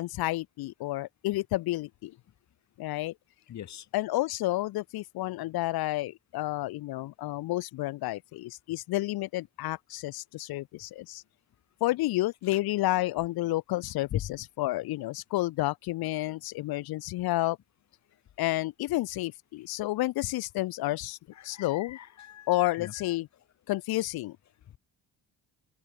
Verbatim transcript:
anxiety or irritability, right? Yes. And also the fifth one that I, uh, you know, uh, most barangay face is the limited access to services. For the youth, they rely on the local services for, you know, school documents, emergency help, and even safety. So when the systems are s- slow or, Yeah. let's say, confusing,